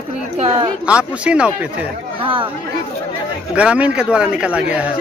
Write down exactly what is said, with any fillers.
का। आप उसी नाव पे थे? हाँ। ग्रामीण के द्वारा निकाला गया है।